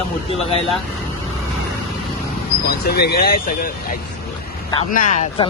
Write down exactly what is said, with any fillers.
मूर्ती बघायला. कॉन्सेप्ट वेगळा आहे सगळं. थांब ना चल.